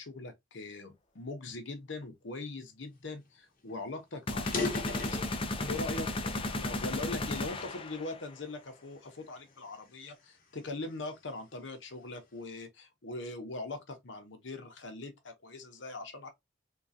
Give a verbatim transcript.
شغلك مجزي جدا وكويس جدا وعلاقتك مع ايه رايك؟ ولا اقول لك ايه، لو انت فاضي دلوقتي انزل لك افوت افوت عليك بالعربيه تكلمنا اكتر عن طبيعه شغلك و... و... وعلاقتك مع المدير خليتها كويسه ازاي، عشان